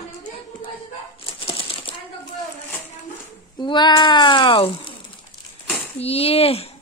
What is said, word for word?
वाव, ये